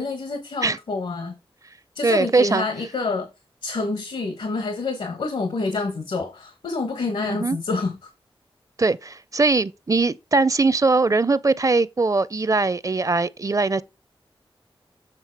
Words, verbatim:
类就是跳脱啊，就是你给他一个程序，他们还是会想，为什么我不可以这样子做？为什么不可以那样子做？嗯、对，所以你担心说人会不会太过依赖 A I， 依赖那